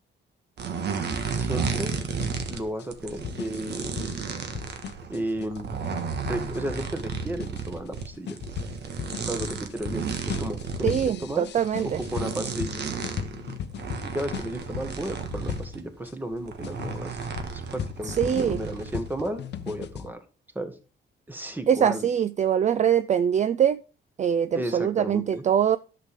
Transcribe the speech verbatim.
Entonces lo vas a tener que, eh, re- o sea, siempre requieres de tomar la pastilla. ¿Sabes lo que te quiero decir? Es como, tienes que Sí, tomar, totalmente. ocupo una pastilla. Y cada vez que me siento mal, voy a ocupar una pastilla. Pues es lo mismo que las drogas. Es prácticamente lo mismo. Sí, Mira, me siento mal, voy a tomar, ¿sabes? Es es igual. así, te volvés re dependiente eh, de absolutamente Exactamente. todo.